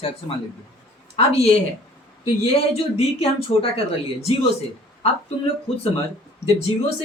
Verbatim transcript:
X मान लेते हो। अब ये है तो ये है जो डी के हम छोटा कर रही है जीरो से। अब तुम लोग खुद समझ, जब जीरो से